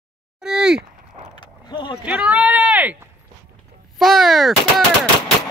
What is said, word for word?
Ready? Oh, get ready! Fire! Fire!